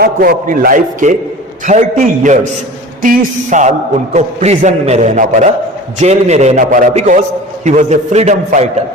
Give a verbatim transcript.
को अपनी लाइफ के थर्टी इयर्स तीस साल उनको प्रिजन में रहना पड़ा, जेल में रहना पड़ा, because he was a freedom fighter.